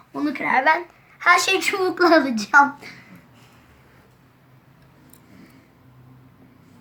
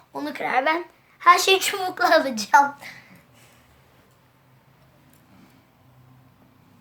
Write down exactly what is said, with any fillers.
Onu kırar. Ben her şeyi çubukla alacağım.